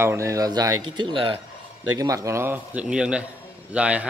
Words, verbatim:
Tàu này là dài kích thước là đây, cái mặt của nó dựng nghiêng đây, dài